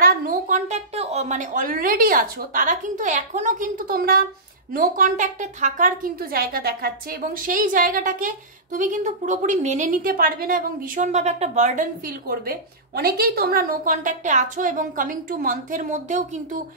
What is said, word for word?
যারা নো কন্ট্যাক্টে মানে অলরেডি আছো তারা কিন্তু এখনো কিন্তু তোমরা নো কন্ট্যাক্টে থাকার কিন্তু জায়গা দেখাচ্ছে এবং সেই জায়গাটাকে তুমি কিন্তু পুরোপুরি মেনে নিতে পারবে না এবং ভীষণভাবে একটা বার্ডেন ফিল করবে। অনেকেই তোমরা নো কন্ট্যাক্টে আছো এবং কামিং টু মান্থের মধ্যেও কিন্তু